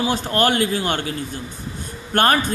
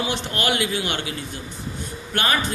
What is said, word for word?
almost all living organisms. Plant